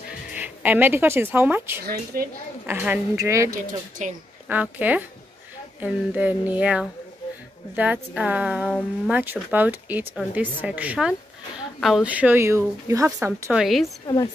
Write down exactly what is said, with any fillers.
And Medicot is how much? one hundred. one hundred. Packet of ten. Okay. And then, yeah, that's uh, much about it on this section. I will show you. You have some toys.